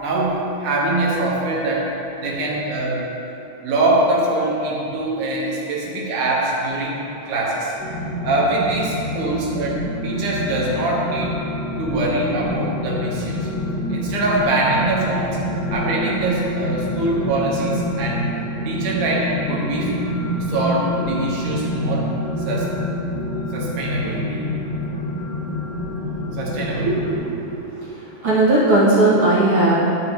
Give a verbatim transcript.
Now having a software that they can uh, lock the phone into a specific apps during classes. Uh, with these tools, uh, teachers does not need to worry about the misuse. Instead of banning the phones, updating the uh, school policies and teacher training could be solved the issues more sus- sustainability. Sustainable. Another concern I have